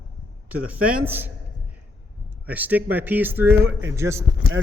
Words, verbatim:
to the fence. I stick my piece through and just